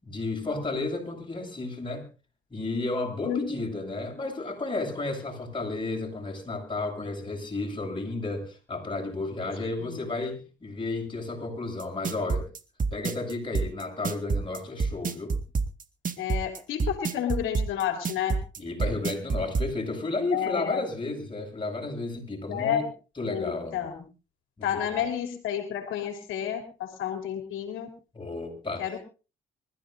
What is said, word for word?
de Fortaleza quanto de Recife, né? E é uma boa pedida, né? Mas tu ah, conhece, conhece lá Fortaleza, conhece Natal, conhece Recife, Olinda, a Praia de Boa Viagem, aí você vai ver e ter essa conclusão. Mas olha, pega essa dica aí, Natal, Rio Grande do Norte é show, viu? É, Pipa fica no Rio Grande do Norte, né? Pipa, Rio Grande do Norte, perfeito. Eu fui lá e fui lá várias vezes, é, fui lá várias vezes em Pipa, É, muito legal, então, tá muito na minha legal. lista aí para conhecer, passar um tempinho. Opa! Quero